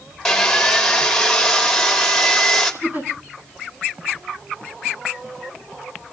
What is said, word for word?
(no speech)